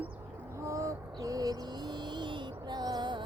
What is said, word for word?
ভক্তেরই প্রাণ।